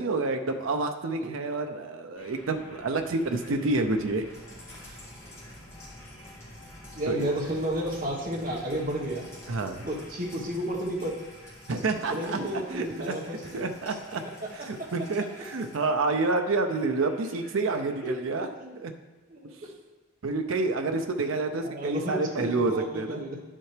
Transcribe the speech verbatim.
होगा, एकदम अवास्तविक है और एकदम अलग सी परिस्थिति है कुछ ये। यार मैं तो सुन रहा हूँ सात सेकंड आगे बढ़ गया। हाँ तो चीख उसी को ऊपर तो नहीं पड़। हाँ आगे आगे अभी अभी सीख से ही आगे निकल गया। कई अगर इसको देखा जाए तो कई सारे पहलू हो सकते हैं ना।